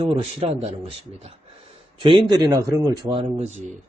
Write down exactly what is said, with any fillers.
으로 싫어한다는 것입니다. 죄인들이나 그런 걸 좋아하는 거지.